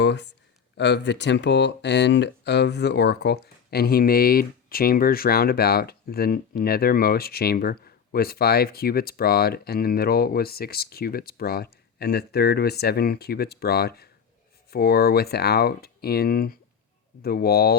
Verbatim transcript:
both of the temple and of the oracle, and he made chambers round about. The nethermost chamber was five cubits broad, and the middle was six cubits broad, and the third was seven cubits broad. For without in the wall